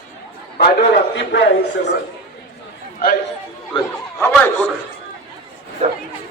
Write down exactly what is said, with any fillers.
বাইদেউ ৰাতিপুৱাই আহিছে নহয়। হ'ব একো নাই।